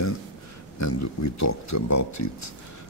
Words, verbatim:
And we talked about it